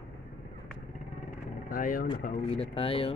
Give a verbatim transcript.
Tayo, nakauwi na tayo.